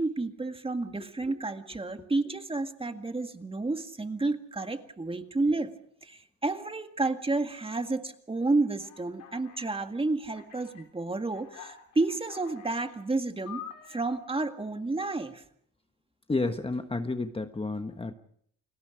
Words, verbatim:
People from different culture teaches us that there is no single correct way to live. Every culture has its own wisdom, and traveling helps us borrow pieces of that wisdom from our own life. Yes, I'm agree with that one. Uh,